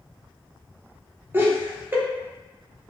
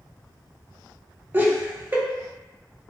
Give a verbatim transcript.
(no speech)